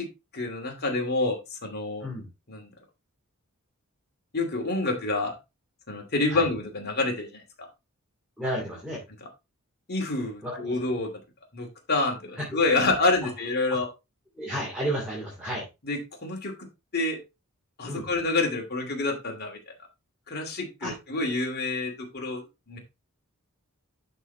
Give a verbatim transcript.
ックの中でもその、うん、なんだろう、よく音楽がそのテレビ番組とか流れてるじゃないですか。流れてますね。なんかイフ行動だとかノクターンとかすごいあるんですよ、いろいろ。はい、ありますあります。はい。でこの曲ってあそこで流れてるこの曲だったんだみたいな、クラシックすごい有名どころね。